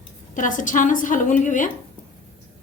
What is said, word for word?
तर असं छान असं हलवून घेऊया.